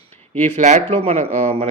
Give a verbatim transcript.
ఈ ఫ్లాట్‌లో మన ఆహ్, మన